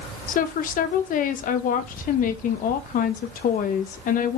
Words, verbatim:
So for several days I watched him making all kinds of toys, and I